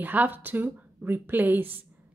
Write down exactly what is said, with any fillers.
We have to replace